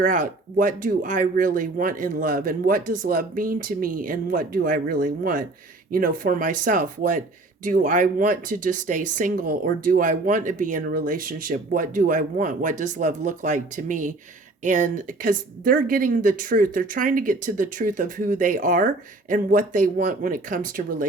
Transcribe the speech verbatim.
out, what do I really want in love, and what does love mean to me, and what do I really want, you know, for myself? What do I want to just stay single, or do I want to be in a relationship? What do I want? What does love look like to me? And because they're getting the truth, they're trying to get to the truth of who they are and what they want when it comes to relationships.